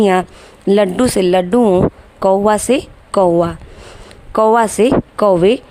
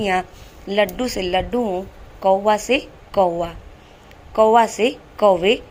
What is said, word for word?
यहाँ लड्डू से लड्डू, कौवा से कौवा, कौवा से कौवे,